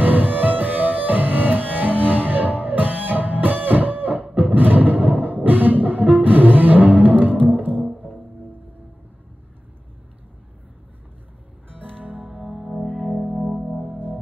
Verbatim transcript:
(no speech)